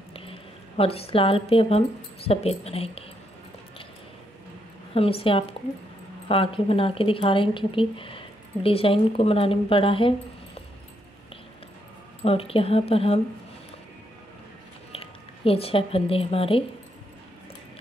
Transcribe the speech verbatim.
और इस लाल पे अब हम सफ़ेद बनाएंगे। हम इसे आपको आगे बना के दिखा रहे हैं क्योंकि डिज़ाइन को बनाने में बड़ा है। और यहाँ पर हम ये छह फंदे हमारे